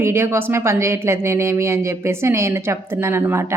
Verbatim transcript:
Video కోసమే పని చేయట్లేదు నేనేమి అని చెప్పేసి నేను చెప్తున్నాను అనమాట.